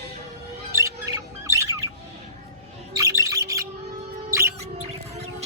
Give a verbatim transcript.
(no speech)